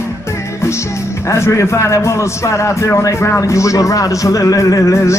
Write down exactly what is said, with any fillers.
That's where you find that one little spot out there on that ground and you wiggle around just a little, little, little, little.